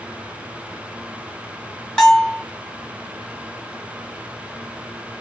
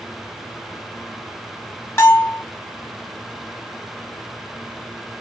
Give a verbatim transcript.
(no speech)